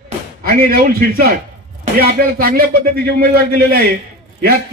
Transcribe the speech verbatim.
आणि राहुल शिरसाट हे आपल्याला चांगल्या पद्धतीचे उमेदवार दिलेले आहे. या